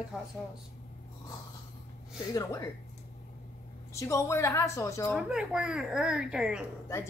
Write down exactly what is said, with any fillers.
hot sauce. So you're gonna wear it. She gonna wear the hot sauce, y'all. I'm not wearing everything. That